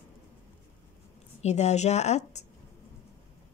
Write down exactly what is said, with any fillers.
إذا جاءت